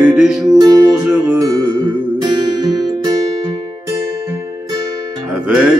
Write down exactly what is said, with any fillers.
des jours heureux avec